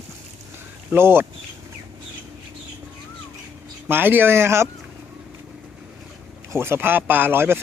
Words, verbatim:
โลดไม้เดียวเองครับโหสภาพปลาร้อยเปอร์เซ็นต์